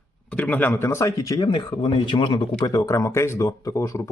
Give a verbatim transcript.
Потрібно глянути на сайті, чи є в них вони, чи можна докупити окремо кейс до такого шурупокруту.